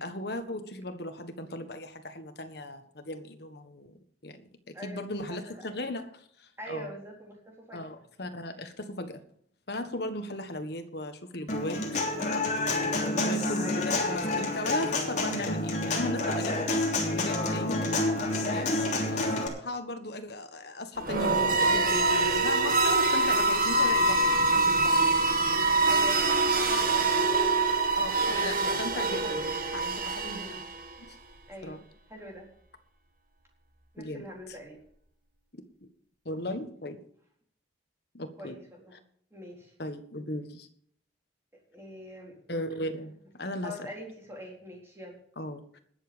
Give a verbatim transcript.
قهوة، وتشوفي برضو لو حد كان طالب أي حاجة حلوة تانية تاخديها من إيده، ما هو يعني أكيد ايوه برضو المحلات كانت شغالة. ايوه اه بالظبط، مختفوا اه فجأة. فاختفوا فجأة. فأنا أدخل برضو محل حلويات وأشوف اللي جواه، وآكل وكده وأستمتع، ولا أفكر بقى هنعمل إيه، يعني هما الناس تبقى جت وجاية تاني، فهقعد برضو أج- أصحى تاني يوم وأجيب كيك وكده، لا هحاول أستمتع بحياتي، أستمتع بالبحر، أنزل البحر. ايوه صح. اه لا بستمتع جدا، بحب بحب الموضوع ايوه صراحة. حلو ده، نفس اللي هعمله جامد. تقريبا. والله طيب. اوكي. كويس والله. ماشي. طيب قوليلي. إيه... آه، انا اللي خلاص اسال. اسألي انتي سؤال، ماشي يلا. اه